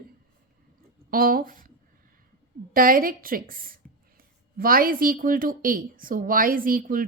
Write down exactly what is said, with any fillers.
of directrix y is equal to a. So y is equal